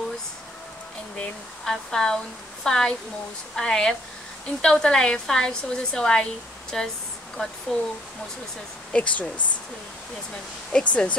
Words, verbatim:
and then I found five moles. I have in total I have five sources, so I just got four more sources. Extras. So, yes, ma'am. Excellent. So